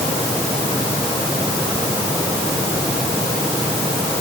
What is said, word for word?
(no speech)